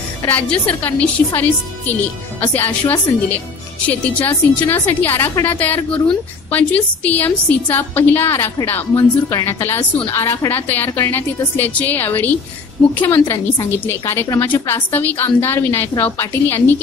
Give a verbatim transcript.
राज्य सरकारने शिफारस केली असे आश्वासन दिले। शेतीच्या सिंचनासाठी आराखडा तयार करून पंचवीस टीएमसीचा पहिला आराखडा मंजूर करण्यात आला असून आराखडा तयार करण्यात येत असल्याचे यावेळी मुख्यमंत्र्यांनी सांगितले। कार्यक्रमाचे प्रास्ताविक आमदार विनायकराव पाटील यांनी